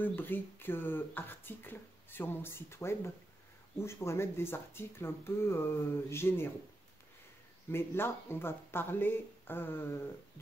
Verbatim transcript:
rubrique euh, articles sur mon site web où je pourrais mettre des articles un peu euh, généraux. Mais là, on va parler euh,